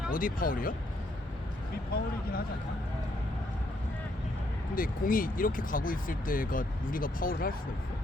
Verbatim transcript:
어디 파울이요? 우리 파울이긴 하지 않나? 근데 공이 이렇게 가고 있을 때가 우리가 파울을 할 수가 있어?